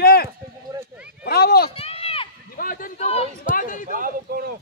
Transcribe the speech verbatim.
Bravo! Bravo, Kono!